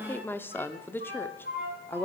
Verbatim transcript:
dedicate my son for the church.